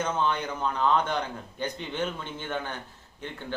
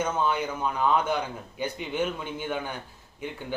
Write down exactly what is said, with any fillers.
ஆயிரம் ஆயிரமான ஆதாரங்கள் எஸ்பி வேலுமணி மீதான இருக்கின்ற